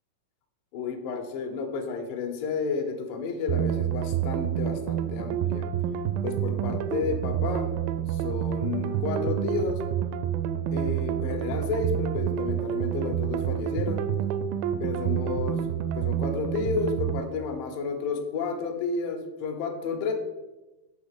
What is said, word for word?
Uy, parce, no, pues a diferencia de, de tu familia, la mía sí es bastante, bastante amplia. Pues por parte de papá son cuatro tíos, eh, pues eran seis, pero pues lamentablemente los otros dos fallecieron. Pero somos, pues son cuatro tíos, por parte de mamá son otros cuatro tíos, son cuatro, son tres,